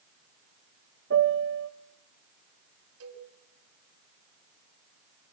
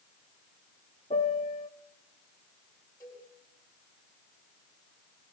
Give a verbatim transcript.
(no speech)